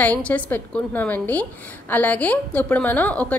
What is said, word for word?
Time చేసి పెట్టుకుంటున్నామండి. అలాగే ఇప్పుడు మనం ఒక